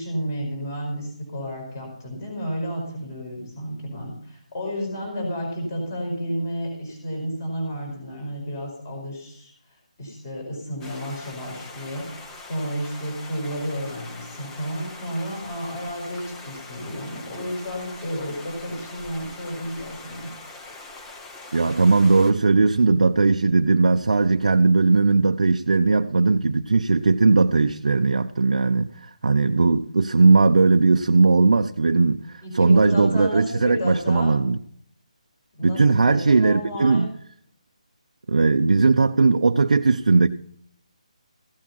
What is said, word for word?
için miydi? Mühendislik olarak yaptın, değil mi? Öyle hatırlıyorum sanki ben. O yüzden de belki data girme işlerini sana verdiler. Hani biraz alış, işte ısınma başla başlıyor. Sonra işte soruları öğrenmişsin falan. Sonra araziye çıkmışsın. Yani. O yüzden e, data işinden söyleyeceğim. Ya tamam doğru söylüyorsun da data işi dedim. Ben sadece kendi bölümümün data işlerini yapmadım ki. Bütün şirketin data işlerini yaptım yani. Hani bu ısınma böyle bir ısınma olmaz ki. Benim Peki bu sondaj data logları nasıl bir çizerek data? başlamam. Bütün Nasıl her data şeyleri, bütün normal? ve bizim tatlım AutoCAD üstünde